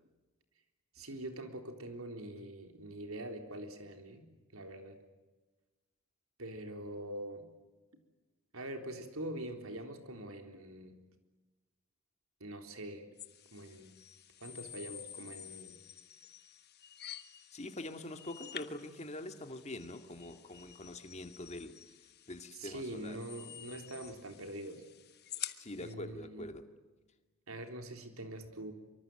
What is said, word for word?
Sí, yo tampoco tengo ni, ni idea de cuáles sean, ¿eh? La verdad. Pero, a ver, pues estuvo bien, fallamos como en, no sé, como en, ¿cuántas fallamos? Como en, Sí, fallamos unos pocos, pero creo que en general estamos bien, ¿no? Como, como en conocimiento del, del sistema sí, solar. no, no estábamos tan perdidos. Sí, de acuerdo, de Mm, acuerdo. a ver, no sé si tengas tú.